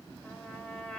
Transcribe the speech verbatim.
(no speech)